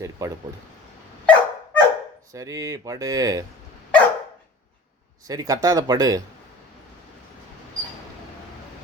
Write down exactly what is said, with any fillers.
சரி படு படு சரி படு சரி கத்தாத படு.